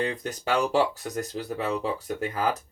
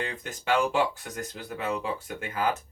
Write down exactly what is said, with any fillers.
Move this bell box, as this was the bell box that they had.